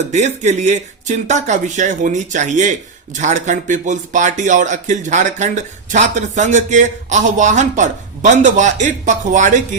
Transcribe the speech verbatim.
देश के लिए चिंता का विषय होनी चाहिए। झारखंड पीपुल्स पार्टी और अखिल झारखंड छात्र संघ के आह्वान पर बंद व एक पखवाड़े की